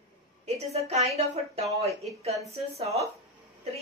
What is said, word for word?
It is a kind of a toy. It consists of three